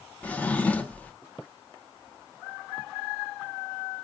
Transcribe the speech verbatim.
(no speech)